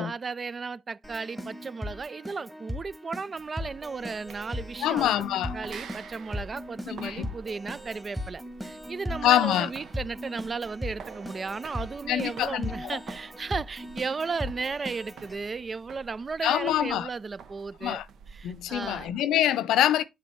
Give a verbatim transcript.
அதாவது என்னன்னா தக்காளி, பச்சை மொளகாய் இதெல்லாம் கூடி போனா நம்மளால என்ன ஒரு நாலு விஷயம் ஆமா, தான். ஆமா. தக்காளி, பச்சை மொளகா, கொத்தமல்லி, புதினா, கறிவேப்பில. இது நம்மளால ஆமா. வந்து வீட்ல நட்டு நம்மளால வந்து எடுத்துக்க முடியும். ஆனா அதுவுமே கண்டிப்பா, எவ்வளோ ந கண்டிப்பா. எவ்வளோ நேரம் எடுக்குது, எவ்வளோ நம்மளோட நேரம் ஆமாமா. எவ்வளோ அதுல போகுது. ஆமா. ஆ. நிச்சயமா. எதையுமே நம்ம பராமரிக்